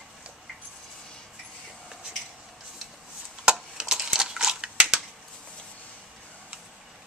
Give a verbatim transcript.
(no speech)